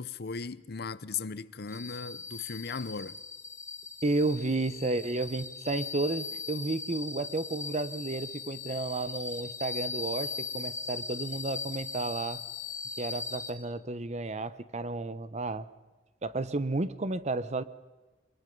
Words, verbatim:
foi uma atriz americana do filme Anora. Eu vi isso aí, eu vi que saem todas. Eu vi que o- até o povo brasileiro ficou entrando lá no Instagram do Oscar, que começaram todo mundo a comentar lá que era pra Fernanda Torres ganhar. Ficaram lá. Apareceu muito comentário só